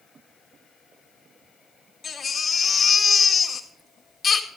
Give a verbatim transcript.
(no speech)